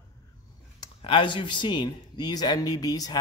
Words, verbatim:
As you've seen, these M D Bs have